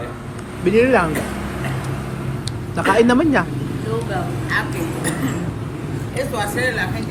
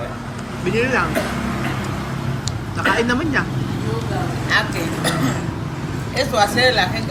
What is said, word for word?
Binili lang. Nakain naman niya.